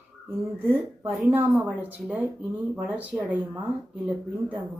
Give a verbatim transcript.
இது பரிணாம வளர்ச்சியில் இனி வளர்ச்சி அடையுமா இல்லை பின்தங்குமா?